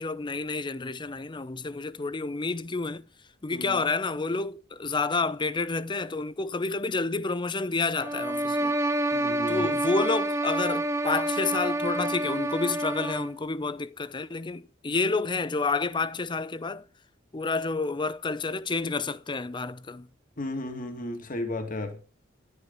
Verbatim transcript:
जो अब नई नई जनरेशन आई ना, उनसे मुझे थोड़ी उम्मीद क्यों है, क्योंकि क्या हो हम्म। रहा है ना, वो लोग ज्यादा अपडेटेड रहते हैं, तो उनको कभी कभी जल्दी प्रमोशन दिया जाता है ऑफिस में। तो हम्म। वो लोग अगर पाँच छह साल, थोड़ा ठीक है, उनको भी स्ट्रगल है, उनको भी बहुत दिक्कत है, लेकिन ये लोग हैं जो आगे पाँच छह साल के बाद पूरा जो वर्क कल्चर है चेंज कर सकते हैं भारत का। हम्म। हम्म। हम्म, हम्म, सही बात है यार।